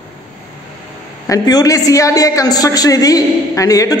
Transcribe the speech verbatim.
And purely C R D A construction idi and A to